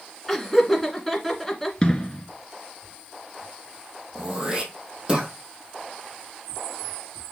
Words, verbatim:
(no speech)